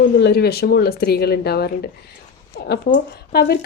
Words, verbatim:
എന്നുള്ളൊരു വിഷമമുള്ള സ്ത്രീകൾ ഉണ്ടാവാറുണ്ട്. അപ്പോൾ അവർക്ക്